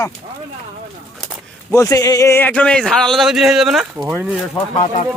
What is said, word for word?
বলছে একটা মেয়ে ঝাড় আলাদা করে দিলে হয়ে যাবে না? হয়নি, সব